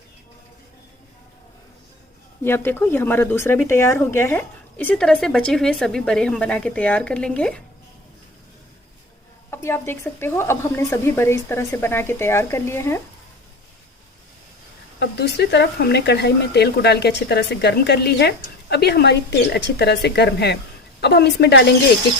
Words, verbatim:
ये आप देखो, ये हमारा दूसरा भी तैयार हो गया है। इसी तरह से बचे हुए सभी बड़े हम बना के तैयार कर लेंगे। अब ये आप देख सकते हो, अब हमने सभी बड़े इस तरह से बना के तैयार कर लिए हैं। अब दूसरी तरफ हमने कढ़ाई में तेल को डाल के अच्छी तरह से गर्म कर ली है। अब ये हमारी तेल अच्छी तरह से गर्म है। अब हम इसमें डालेंगे एक एक